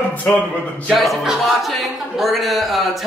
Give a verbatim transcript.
I'm done with the Guys, if you're watching, we're gonna uh, tell